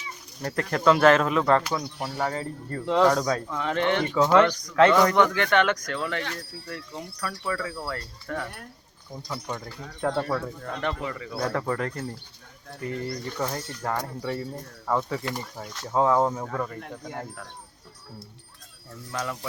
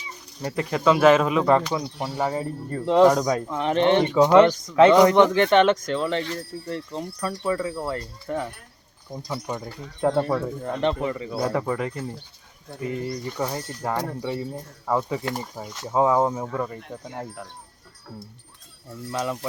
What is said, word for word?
मैं ते खेतम जाय रहलो बाकोन फोन लगाड़ी गयो साडू भाई अरे कह काई कह बस गेता अलग सेवा लागी तू कई कम ठंड पड़ रे को भाई अच्छा कम ठंड पड़ रही ज्यादा पड़ रही ज्यादा पड़ रही ज्यादा पड़ रही कि नहीं तो ये कहे कि जान हिंद्रयू में आउ तो के नहीं कहे कि हो आओ मैं उभरो रही त ना आई मालूम